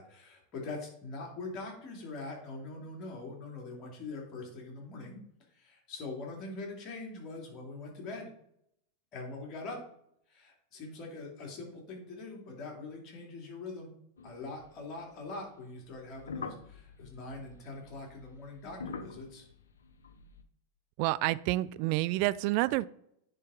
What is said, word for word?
But that's not where doctors are at. No, no, no, no, no, no. They want you there first thing in the morning. So one of the things we had to change was when we went to bed and when we got up. Seems like a, a simple thing to do, but that really changes your rhythm a lot, a lot, a lot when you start having those, those nine and ten o'clock in the morning doctor visits. Well, I think maybe that's another